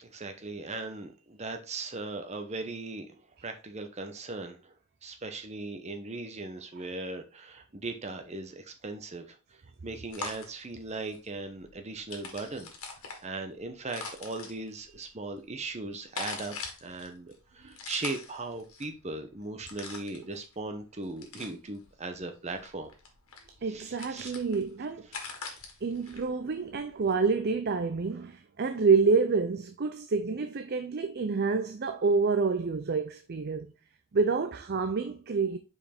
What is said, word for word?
Exactly, and that's uh, a very practical concern, especially in regions where data is expensive, making ads feel like an additional burden. And in fact, all these small issues add up and shape how people emotionally respond to YouTube as a platform. Exactly. And improving and quality timing and relevance could significantly enhance the overall user experience without harming cre-